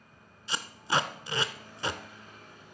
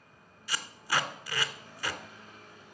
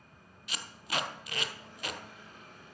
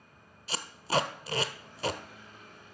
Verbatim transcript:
(no speech)